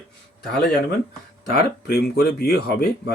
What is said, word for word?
তাহলে জানবেন তার প্রেম করে বিয়ে হবে বা